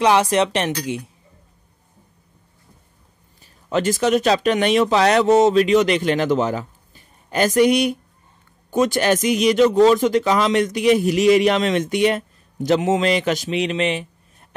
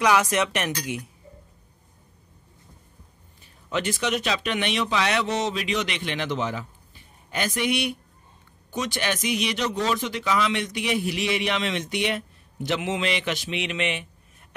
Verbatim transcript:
Class है अब tenth की, और जिसका जो चैप्टर नहीं हो पाया है वो वीडियो देख लेना दोबारा। ऐसे ही कुछ ऐसी ये जो गोड्स होती कहाँ मिलती है, हिली एरिया में मिलती है, जम्मू में, कश्मीर में।